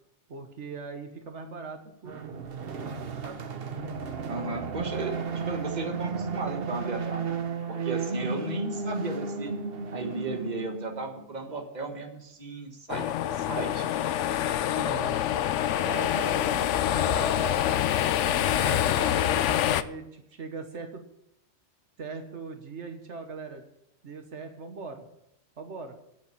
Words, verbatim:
porque aí fica mais barato tudo. Aham. Poxa, tipo, vocês já estão acostumados então a viajar. Porque assim, eu nem sabia desse Airbnb aí, eu já tava procurando hotel mesmo assim, site, site. E, tipo, chega certo, certo dia, a gente, ó, galera, deu certo, vambora, vambora.